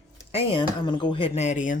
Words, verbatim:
And I'm going to go ahead and add in